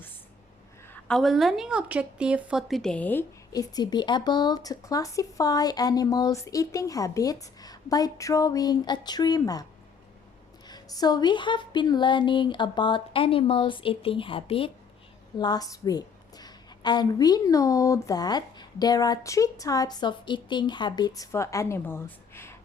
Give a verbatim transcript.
Our learning objective for today is to be able to classify animals' eating habits by drawing a tree map. So we have been learning about animals' eating habit last week. And we know that there are three types of eating habits for animals.